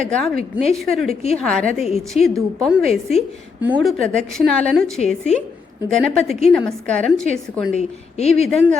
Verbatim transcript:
విఘ్నేశ్వరుడికి హారతి ఇచ్చి ధూపం వేసి మూడు ప్రదక్షిణాలను చేసి గణపతికి నమస్కారం చేసుకోండి. ఈ విధంగా